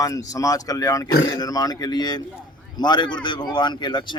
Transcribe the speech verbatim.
समाज कल्याण के लिए, निर्माण के लिए हमारे गुरुदेव भगवान के लक्ष्य